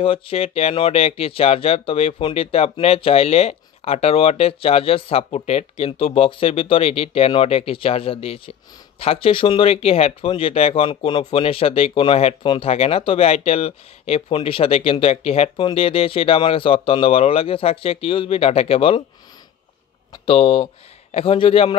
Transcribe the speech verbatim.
হচ্ছে টেন ওয়াটের একটি চার্জার। তবে এই ফোনটিতে আপনি চাইলে আঠারো ওয়াটের চার্জার সাপোর্টেড, কিন্তু বক্সের ভিতরে এটি টেন ওয়াটের একটি চার্জার দিয়েছে। থাকছে সুন্দর একটি হেডফোন, যেটা এখন কোনো ফোনের সাথেই কোনো হেডফোন থাকে না, তবে আইটেল এই ফোনটির সাথে কিন্তু একটি হেডফোন দিয়ে দিয়েছে, এটা আমার কাছে অত্যন্ত ভালো লাগে। থাকছে একটি ইউএসবি ডাটা কেবল। তো এখন যদি আমরা